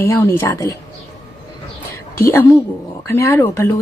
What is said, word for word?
ရောက်နေကြတယ်လေဒီအမှုကိုခမရတို့ဘလို့